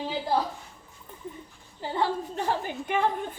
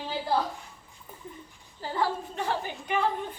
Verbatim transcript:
ยังไงต่อแต่ทำได้เป็นก้าน